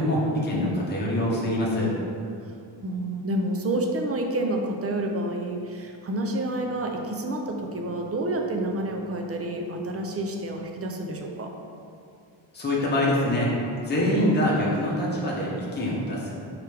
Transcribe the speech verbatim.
でも意見の偏りを防ぎます。うん、でもそうしても意見が偏る場合、話し合いが行き詰まった時はどうやって流れを変えたり、新しい視点を引き出すんでしょうか？そういった場合ですね、全員が逆の立場で意見を出す。